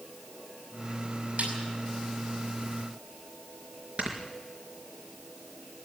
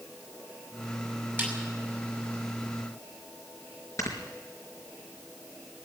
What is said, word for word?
(no speech)